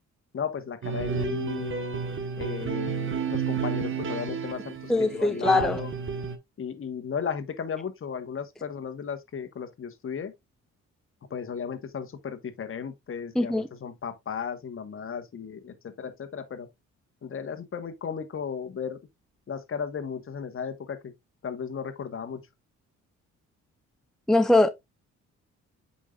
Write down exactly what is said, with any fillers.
No, pues la cara del niño, eh, los compañeros pues obviamente más altos sí, que sí, claro. Y, y no, la gente cambia mucho. Algunas personas de las que con las que yo estudié, pues obviamente están súper diferentes, uh-huh. ya muchos son papás y mamás, y etcétera, etcétera, pero en realidad sí fue muy cómico ver las caras de muchos en esa época que tal vez no recordaba mucho. Nosotros,